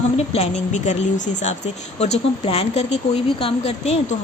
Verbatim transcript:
हमने प्लानिंग भी कर ली उस हिसाब से। और जब हम प्लान करके कोई भी काम करते हैं तो